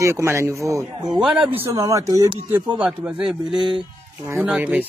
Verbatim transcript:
Comment la niveau? Wana biso maman to yebite po batu baza ebele. Kuna te